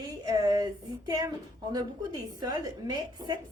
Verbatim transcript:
Et euh, item, on a beaucoup des soldes, mais cette